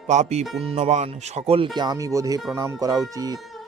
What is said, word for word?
পাপী পুণ্যবান সকলকে আমি বোধে প্রণাম করা উচিত।